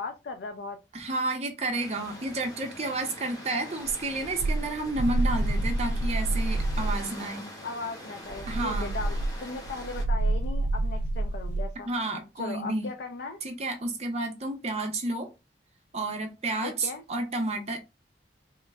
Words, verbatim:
आवाज कर रहा है बहुत। हाँ ये करेगा, ये चट चट की आवाज करता है, तो उसके लिए ना इसके अंदर हम नमक डाल देते हैं ताकि ऐसे आवाज ना आए। आवाज ना करे, ठीक है हाँ डाल। तुमने पहले बताया ही नहीं, अब नेक्स्ट टाइम करूंगी ऐसा। हाँ चलो कोई अब नहीं। क्या करना है? ठीक है, उसके बाद तुम प्याज लो, और ठीक प्याज है। और टमाटर